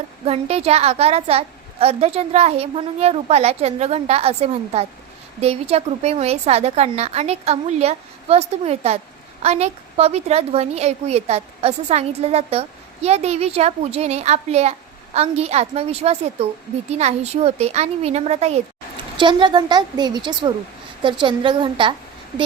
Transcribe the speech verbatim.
घंटेच्या आकाराचा अर्धचंद्र आहे, म्हणून या रूपाला चंद्रघंटा असे म्हणतात. देवीच्या कृपेमुळे साधकांना अनेक अमूल्य वस्तू मिळतात, अनेक पवित्र ध्वनी ऐकू येतात असं सांगितलं जातं. या देवीच्या पूजेने आपल्या अंगी आत्मविश्वास येतो, भीती नाहीशी होते आणि विनम्रता येते. चंद्रघंटा देवीचे स्वरूप. तर चंद्रघंटा